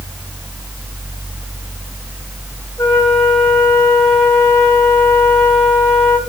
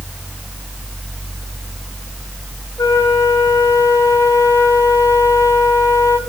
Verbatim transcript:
(no speech)